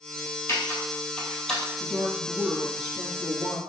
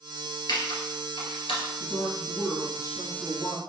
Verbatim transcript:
Dark blur, sample one.